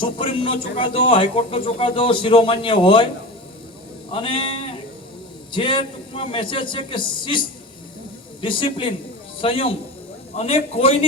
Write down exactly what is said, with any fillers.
સુપ્રીમનો ચુકાદો, હાઈકોર્ટનો ચુકાદો શિરોમાન્ય હોય અને જે ટૂંકમાં મેસેજ છે કે શિસ્ત, ડિસિપ્લિન, સંયમ અને કોઈની